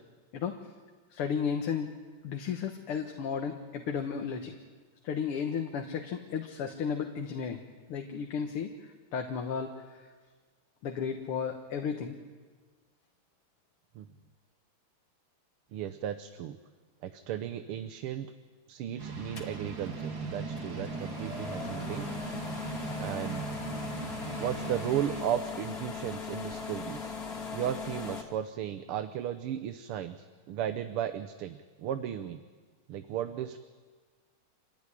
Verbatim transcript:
you know, studying ancient diseases helps modern epidemiology. Studying ancient construction helps sustainable engineering. Like you can see Taj Mahal, the Great Wall, everything. Yes, that's true. Like studying ancient seeds need agriculture. That's true. That's completely fascinating. And what's the role of intuitions in discoveries? You're famous for saying archaeology is science guided by instinct. What do you mean? Like what this